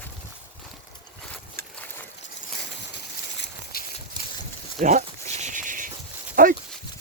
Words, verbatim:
Ja. Hey.